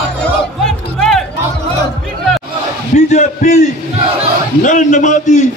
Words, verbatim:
BJP Narendra Modi